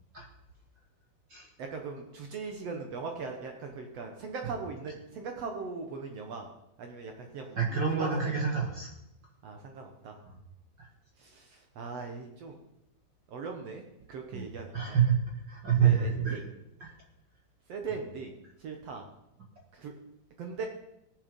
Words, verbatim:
약간 그럼 주제 시간은 명확해. 약간 그러니까 생각하고 있는 생각하고 보는 영화 아니면 약간 그냥 아니, 그런 거는 크게 상관없어. 아 상관없다. 아 이 좀 어렵네. 그렇게 음. 얘기하니까. 아니 엔딩 새드 엔딩 싫다. 그 근데